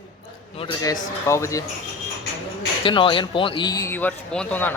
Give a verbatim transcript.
ನೋಡ್ರಿ ಗೈಸ್ ಪಾವ್ ಬಜಿ ತಿನ್ನೋ ಏನು ಫೋನ್ ಈ ಈ ವರ್ಷ ಫೋನ್ ತೊಗೊಂಡಾನ